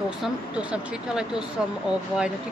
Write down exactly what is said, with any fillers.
To sam, to sam čitala i to sam ovaj, na